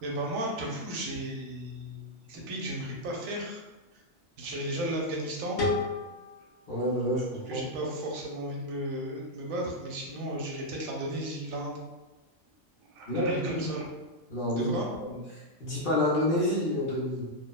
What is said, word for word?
Mais bah moi, je t'avoue, j'ai des pays que j'aimerais pas faire. Je dirais déjà l'Afghanistan, Ouais, bah ouais, je parce que j'ai comprends. pas forcément envie de me, de me battre, mais sinon, euh, je dirais peut-être l'Indonésie, l'Inde, un pays comme ça. Non, De dis, quoi? dis pas l'Indonésie, Anthony.